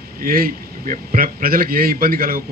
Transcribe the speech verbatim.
ఏ ప్రజలకు ఏ ఇబ్బంది కలగకుండా